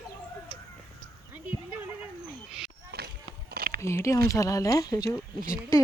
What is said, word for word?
പേടിയാവും സ്ഥലമല്ലേ, ഒരു ഇരുട്ട്.